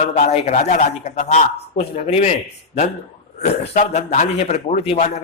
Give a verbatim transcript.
का एक राजा राज्य करता था। उस नगरी में धन सब धन धान्य से परिपूर्ण थी। वह